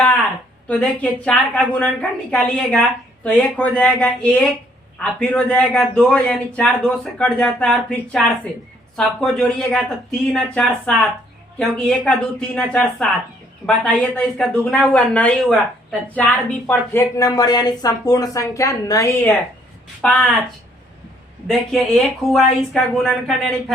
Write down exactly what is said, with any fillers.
चार। तो देखिए चार का गुणनखंड निकालिएगा तो एक हो जाएगा एक और फिर हो जाएगा दो, यानी चार दो से कट जाता है और फिर चार से सबको जोड़िएगा तो तीन और चार सात, क्योंकि एक का दो तीन और चार सात। बताइए तो इसका दुगना हुआ? नहीं हुआ। तो चार भी परफेक्ट नंबर यानी संपूर्ण संख्या नहीं है। पांच, देखिए एक हुआ इसका गुणनखंड यानी